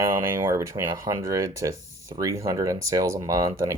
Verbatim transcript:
around anywhere between one hundred to three hundred in sales a month, and